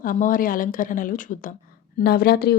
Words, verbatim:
అమ్మవారి అలంకరణలు చూద్దాం. నవరాత్రి